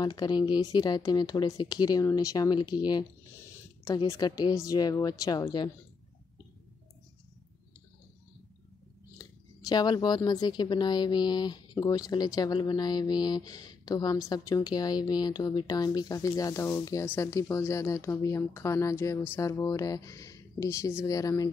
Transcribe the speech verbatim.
इस्तेमाल करेंगे। इसी रायते में थोड़े से खीरे उन्होंने शामिल किए ताकि इसका टेस्ट जो है वो अच्छा हो जाए। चावल बहुत मज़े के बनाए हुए हैं, गोश्त वाले चावल बनाए हुए हैं। तो हम सब चूँकि आए हुए हैं तो अभी टाइम भी काफ़ी ज़्यादा हो गया, सर्दी बहुत ज़्यादा है, तो अभी हम खाना जो है वो सर्व हो रहा है डिशेज़ वगैरह में।